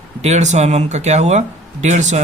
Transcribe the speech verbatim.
डेढ़ सौ M M का क्या हुआ, डेढ़ सौ